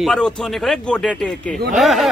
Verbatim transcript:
पर उथों निकले गोडे टेक के।